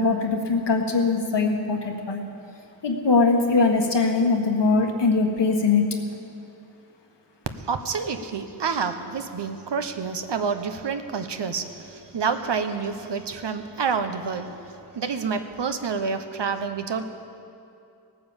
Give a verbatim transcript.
about the different cultures is so important one. It broadens your understanding of the world and your place in it. Absolutely. I have always been curious about different cultures. Love trying new foods from around the world. That is my personal way of traveling without